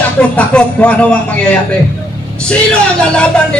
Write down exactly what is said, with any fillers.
Takot-takot kung ano ang mangyayari. Sino ang lalaban ni